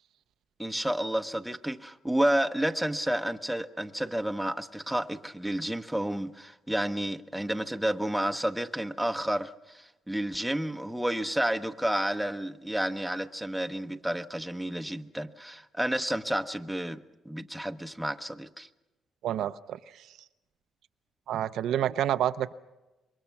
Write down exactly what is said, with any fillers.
إن شاء الله صديقي. ولا تنسى أن أن تذهب مع أصدقائك للجيم، فهم يعني عندما تذهب مع صديق آخر للجيم هو يساعدك على يعني على التمارين بطريقة جميلة جدا. أنا استمتعت بالتحدث معك صديقي. وأنا أكتر. هكلمك أنا، أبعت لك